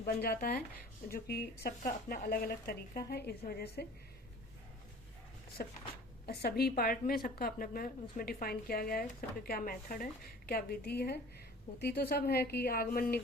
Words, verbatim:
बन जाता है, जो कि सबका अपना अलग अलग तरीका है। इस वजह से सब सभी पार्ट में सबका अपना अपना उसमें डिफाइन किया गया है, सबका क्या मेथड है, क्या विधि है। होती तो सब है कि आगमन